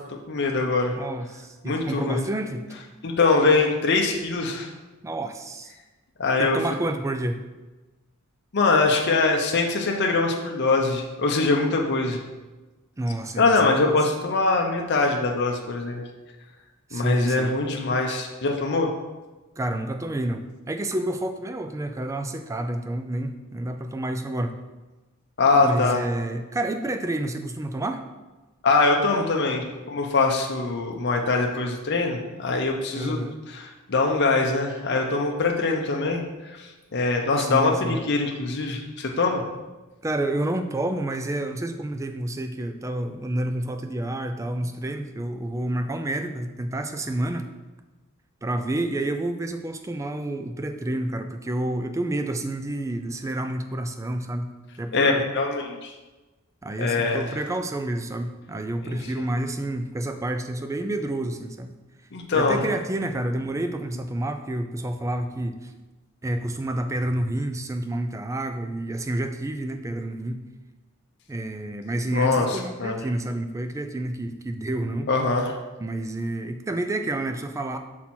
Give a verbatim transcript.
Tô com medo agora. Nossa. Muito comprou ruim. Bastante? Então, vem três quilos. Nossa. Aí tem que tomar quanto por dia? Mano, acho que é cento e sessenta gramas por dose. Ou seja, muita coisa. Nossa. Ah, não, mas eu posso tomar metade da dose, por exemplo. Mas sim, é sim. ruim demais. Já tomou? Cara, nunca tomei, não. É que assim, o meu foco também é outro, né? Cara, dá uma secada, então nem, nem dá pra tomar isso agora. Ah, mas, tá. É... Cara, e pré-treino, você costuma tomar? Ah, eu tomo também. Como eu faço Muay Thai depois do treino, aí eu preciso dar um gás, né? Aí eu tomo pré-treino também. É, nossa, dá uma periqueira, inclusive. Você toma? Cara, eu não tomo, mas é, não sei se eu comentei com você que eu tava andando com falta de ar e tal nos treinos. Eu, eu vou marcar um médico, tentar essa semana pra ver, e aí eu vou ver se eu posso tomar o, o pré-treino, cara, porque eu, eu tenho medo, assim, de, de acelerar muito o coração, sabe? É, por... é realmente. Aí, assim, é... por precaução mesmo, sabe? Aí eu prefiro mais, assim, com essa parte, assim, eu sou bem medroso, assim, sabe? Então... Até creatina, cara, eu demorei pra começar a tomar, porque o pessoal falava que É, costuma dar pedra no rim se você não tomar muita água, e assim, eu já tive, né, pedra no rim, é, mas em essa foi a creatina, sabe, não foi a creatina que, que deu, não, uhum. mas é, e também tem aquela, né, a pessoa falar,